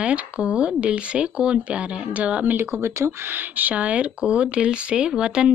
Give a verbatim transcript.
शायर को दिल से कौन प्यारा है? जवाब में लिखो बच्चों, शायर को दिल से वतन